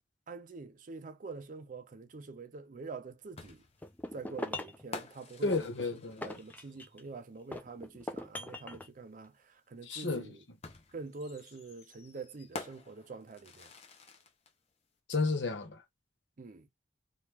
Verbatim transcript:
安静，所以他过的生活可能就是围着围绕着自己在过每一天，他不会对的对的对的什么亲戚朋友啊什么为他们去想啊，为他们去干嘛，可能自己更多的是沉浸在自己的生活的状态里面。真是这样的。嗯。